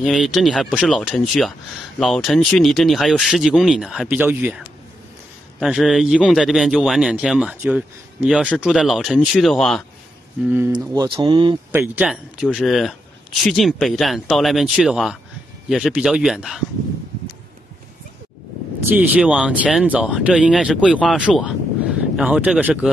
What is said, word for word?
因为这里还不是老城区啊，老城区离这里还有十几公里呢，还比较远。但是一共在这边就玩两天嘛，就你要是住在老城区的话，嗯，我从北站就是曲靖北站到那边去的话，也是比较远的。继续往前走，这应该是桂花树，然后这个是格。